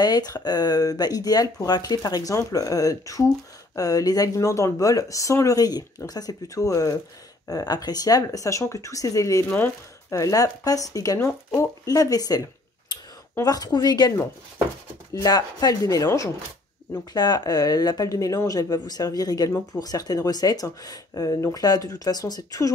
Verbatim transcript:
être euh, bah, idéal pour racler par exemple euh, tous euh, les aliments dans le bol sans le rayer. Donc ça c'est plutôt euh, euh, appréciable, sachant que tous ces éléments euh, là passent également au lave-vaisselle. On va retrouver également la palle de mélange. Donc là, euh, la palle de mélange, elle va vous servir également pour certaines recettes. Euh, donc là, de toute façon, c'est toujours